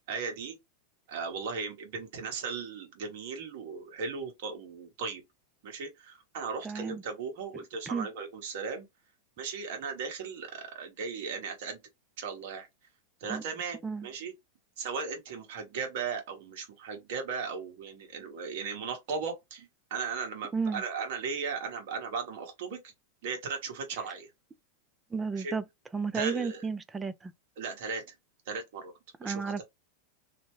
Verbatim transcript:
آية دي آه والله بنت نسل جميل وحلو وط- وطيب. ماشي. انا رحت تمام. كلمت ابوها وقلت له السلام عليكم. وعليكم السلام. ماشي، انا داخل آه، جاي يعني اتقدم ان شاء الله يعني. قلت لها تمام مم. ماشي. سواء انت محجبه او مش محجبه او يعني يعني منقبه، انا انا لما ب- مم. انا انا ليا انا انا بعد ما اخطبك ليا ثلاث شوفات شرعيه. ماشي. بالضبط، هُم تقريبًا اتنين مش تلاتة. لا، ثلاثه. ثلاث مرات أنا بشوف. أعرف